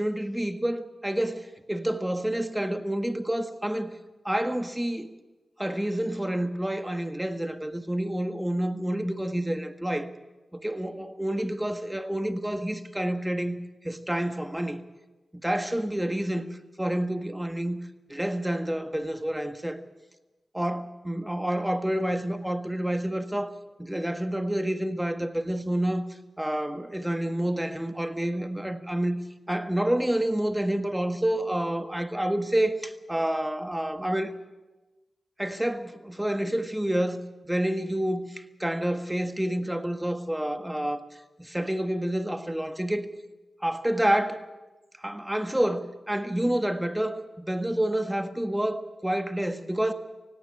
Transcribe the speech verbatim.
Shouldn't it be equal? I guess if the person is kind of only because I mean I don't see a reason for an employee earning less than a business only own- owner only because he's an employee. Okay, o- o- only because uh, only because he's kind of trading his time for money. That shouldn't be the reason for him to be earning less than the business owner himself, or mm, or or put it vice or put it vice versa. That should not be the reason why the business owner um, is earning more than him, or maybe uh, I mean uh, not only earning more than him, but also uh, I I would say uh, uh, I mean except for initial few years when you kind of face teething troubles of uh, uh, setting up your business after launching it. After that, I'm, I'm sure, and you know that better, business owners have to work quite less because